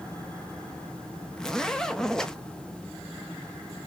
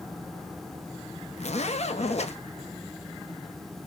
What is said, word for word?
(no speech)